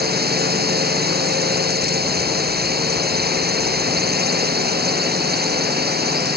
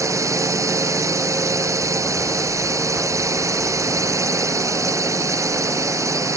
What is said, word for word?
(no speech)